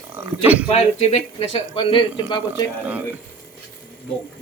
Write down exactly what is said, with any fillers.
Check, file, T V. Nasa, check, bago check. Bok.